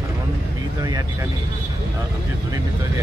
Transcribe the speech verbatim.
म्हणून मी तर या ठिकाणी आमचे जुने मित्र जे